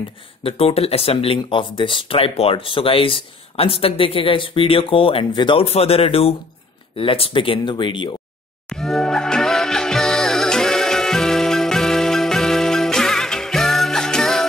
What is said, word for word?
the total assembling of this tripod. So guys, अंत तक देखिएगा इस वीडियो को, and without further ado, let's begin the video.